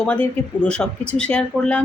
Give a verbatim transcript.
তোমাদেরকে পুরো সব কিছু শেয়ার করলাম।